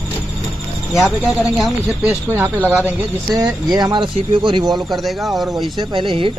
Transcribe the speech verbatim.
यहाँ पे क्या करेंगे हम, इसे पेस्ट को यहाँ पे लगा देंगे, जिससे ये हमारा सीपीयू को रिवॉल्व कर देगा और वही से पहले हीट